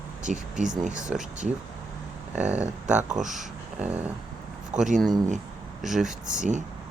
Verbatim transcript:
тих пізніх сортів. Також вкорінені живці